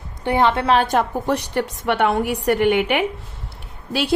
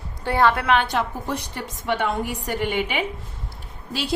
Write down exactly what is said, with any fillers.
तो यहाँ पे मैं आज आपको कुछ टिप्स बताऊंगी इससे रिलेटेड। देखिए